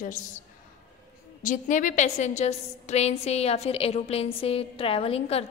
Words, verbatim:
जितने भी passengers train से या फिर एरोप्लेन से ट्रैवलिंग करते